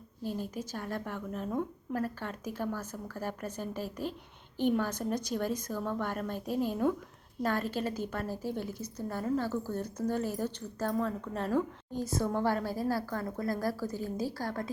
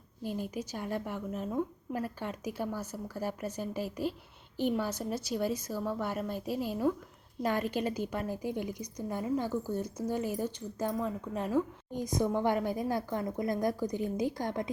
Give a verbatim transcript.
నేనైతే చాలా బాగున్నాను. మన కార్తీక మాసం కదా ప్రజెంట్ అయితే. ఈ మాసంలో చివరి సోమవారం అయితే నేను నారికేల దీపాన్ని అయితే వెలిగిస్తున్నాను. నాకు కుదురుతుందో లేదో చూద్దాము అనుకున్నాను. ఈ సోమవారం అయితే నాకు అనుకూలంగా కుదిరింది కాబట్టి